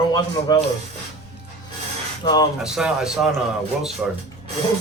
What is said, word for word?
I don't watch novellas. Um, I saw I saw on uh, World Star.